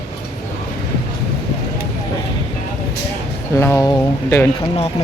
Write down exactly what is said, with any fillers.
เราเดินข้างนอก